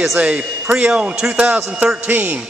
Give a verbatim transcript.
is a pre-owned two thousand thirteen